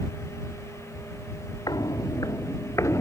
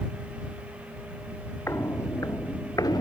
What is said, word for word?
(no speech)